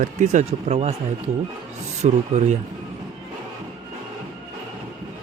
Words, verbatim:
वरतीचा जो प्रवास आहे तो सुरू करूया.